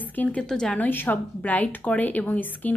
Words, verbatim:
স্কিনকে তো জানোই সব ব্রাইট করে এবং স্কিন